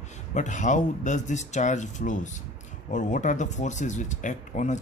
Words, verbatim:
But how does this charge flows, or what are the forces which act on a